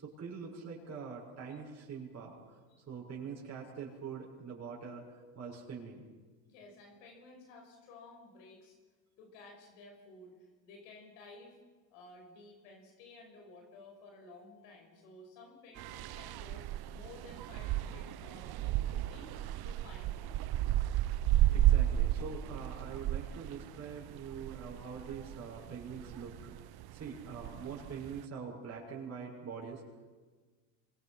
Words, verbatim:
So krill looks like a tiny shrimp. uh, So penguins catch their food in the water while swimming. Yes, and penguins have strong brakes to catch their food. They can dive uh, deep and stay underwater for a long time. So some penguins can go more than five hundred uh, feet to find food. Exactly. So uh, I would like to describe you uh, how these uh, penguins look. See, uh, most penguins have black and white bodies